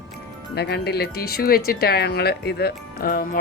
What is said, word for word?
ഇവിടെ കണ്ടില്ലേ, ടിഷ്യൂ വെച്ചിട്ടാണ് ഞങ്ങൾ ഇത്